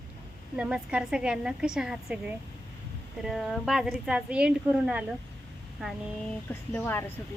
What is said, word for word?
नमस्कार सगळ्यांना, कशा आहात सगळे? तर बाजरीचा आज एंड करून आलो आणि कसलं वारं सुटलं